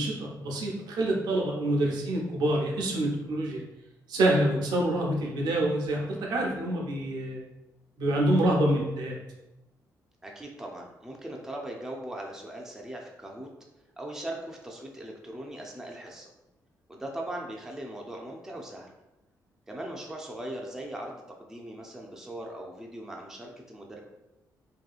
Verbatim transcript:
أنشطة بسيطة تخلّي الطلبة والمدرسين الكبار يحسّوا إن التكنولوجيا سهلة ويكسروا رهبة البداية، وزي حضرتك عارف إن هم بي بيبقى عندهم رهبة من البدايات. أكيد طبعا ممكن الطلبة يجاوبوا على سؤال سريع في كاهوت أو يشاركوا في تصويت إلكتروني أثناء الحصة، وده طبعا بيخلي الموضوع ممتع وسهل. كمان مشروع صغير زي عرض تقديمي مثلا بصور أو فيديو مع مشاركة المدرب